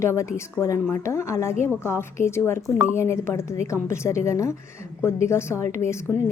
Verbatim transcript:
రవ్వ తీసుకోవాలన్నమాట. అలాగే ఒక హాఫ్ కేజీ వరకు నెయ్యి అనేది పడుతుంది కంపల్సరీగా. కొద్దిగా సాల్ట్ వేసుకుని